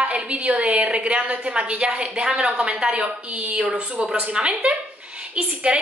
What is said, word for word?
el vídeo de recreando este maquillaje, dejádmelo en comentarios y os lo subo próximamente. Y si queréis